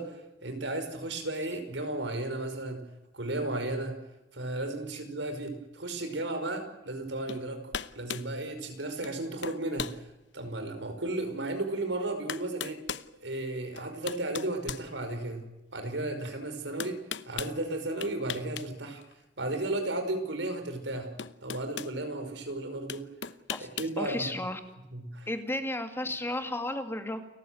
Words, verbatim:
انت عايز تخش بقى ايه جامعه معينه مثلا، كليه معينه، فلازم تشد بقى فيه. تخش الجامعه بقى لازم طبعا يدرك، لازم بقى ايه تشد نفسك عشان تخرج منها. طب ما لا، ما هو كل مع انه كل مره بيقول مثلا ايه, إيه عدي ثالثه اعدادي وهترتاح بعد كده، بعد كده دخلنا الثانوي عدي ثالثه ثانوي وبعد كده هترتاح، بعد كده دلوقتي عدي الكليه وهترتاح. طب بعد الكليه ما هو في شغل برضه، اكيد بقى. مفيش راحة، الدنيا مفيهاش راحة ولا بالراحة.